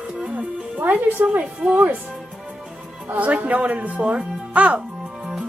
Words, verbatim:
Why are there so many floors? There's uh, like no one in the floor. Oh!